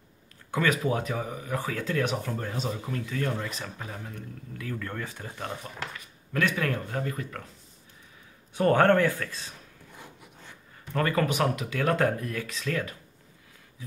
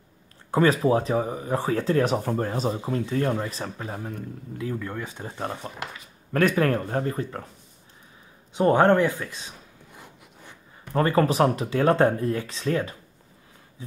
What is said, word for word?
kom just på att jag, jag sket i det jag sa från början. Så jag kommer inte göra några exempel här, men det gjorde jag ju efter detta i alla fall. Men det spelar ingen roll, det här blir skitbra. Så, här har vi F X. Nu har vi komposantutdelat den i X-led.